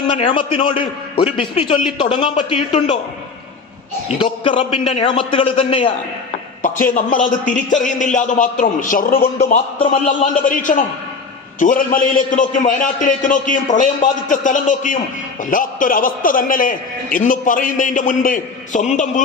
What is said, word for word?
എന്ന നിഅമത്തിനോട് ഒരു ബിസ്മി ചൊല്ലി തുടങ്ങാൻ പറ്റിയിട്ടുണ്ടോ? ഇതൊക്കെ റബ്ബിന്റെ നിഅമത്തുകൾ തന്നെയാണ്. പക്ഷേ നമ്മൾ അത് തിരിച്ചറിയുന്നില്ല. അത് മാത്രം ഷർറ് കൊണ്ട് മാത്രമല്ല അല്ലാഹുവിന്റെ പരീക്ഷണം. ചൂരൽമലയിലേക്ക് നോക്കിയും വയനാട്ടിലേക്ക് നോക്കിയും പ്രളയം ബാധിച്ച സ്ഥലം നോക്കിയും വല്ലാത്തൊരവസ്ഥ തന്നെയല്ലേ എന്ന് പറയുന്നതിന്റെ മുൻപ് സ്വന്തം